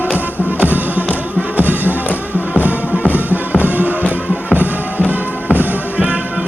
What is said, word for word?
(no speech)